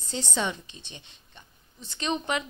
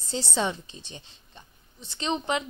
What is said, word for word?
से सर्व कीजिएगा। उसके ऊपर